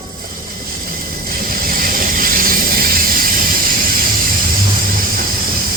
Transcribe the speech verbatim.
(no speech)